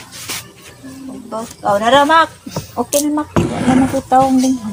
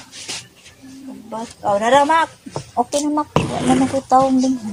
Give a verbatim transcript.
Oh, na ra, Mak. Okay na, Mak. Wala na ko taong din.